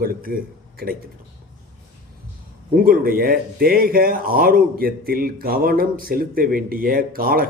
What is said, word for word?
உங்களுக்கு கிடைத்துவிடும். உங்களுடைய தேக ஆரோக்கியத்தில் கவனம் செலுத்த வேண்டிய கால